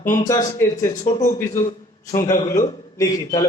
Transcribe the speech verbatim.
পঞ্চাশ এর চেয়ে ছোট বিজোড় সংখ্যাগুলো লিখি। তাহলে